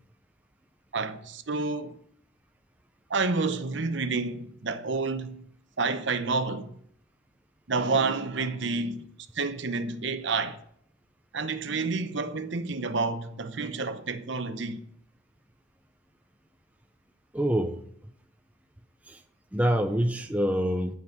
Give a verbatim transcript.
Hi. So I was rereading the old sci-fi novel, the one with the sentient A I, and it really got me thinking about the future of technology. Oh, that which um